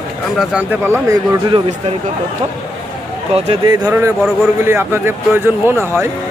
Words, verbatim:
আমরা জানতে পারলাম এই গরুটিরও বিস্তারিত তথ্য। তো যদি এই ধরনের বড় গরুগুলি আপনাদের প্রয়োজন মনে হয়